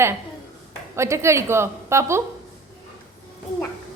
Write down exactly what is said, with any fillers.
ഒറ്റക്ക് കഴിക്കോ പാപ്പു?